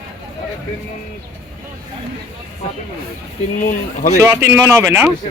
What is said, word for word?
তিন মণ হবে, সোয়া তিন মণ হবে না?